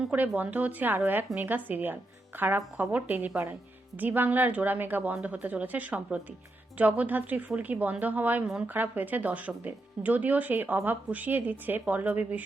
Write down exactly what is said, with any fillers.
করে বন্ধ হচ্ছে আরও এক মেগা সিরিয়াল। খারাপ খবর টেলিপাড়ায়, জি বাংলার জোড়া মেগা বন্ধ হতে চলেছে সম্প্রতি। জগদ্ধাত্রী ফুলকি বন্ধ হওয়ায় মন খারাপ হয়েছে দর্শকদের, যদিও সেই অভাব পুষিয়ে দিচ্ছে পল্লবী বিশ্ব